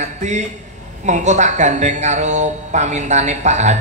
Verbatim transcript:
Nanti mengko tak gandeng karo pamintane Pak Hadi.